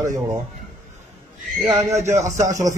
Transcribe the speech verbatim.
يورو يعني اجى على الساعه عشرة